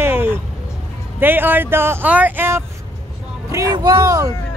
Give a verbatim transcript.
They are the R F three wall.